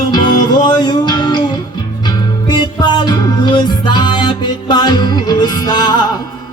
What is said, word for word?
Mon voyou, pit palou, ça, pit palou, ça.